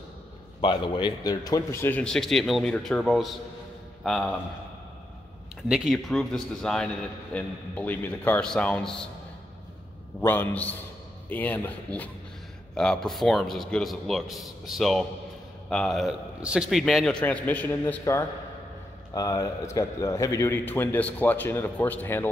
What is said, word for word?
by the way. They're twin precision sixty-eight millimeter turbos. Um, Nicky approved this design, and, it, and believe me, the car sounds, runs, and uh, performs as good as it looks. So, uh, six-speed manual transmission in this car. Uh, it's got uh, heavy-duty twin-disc clutch in it, of course, to handle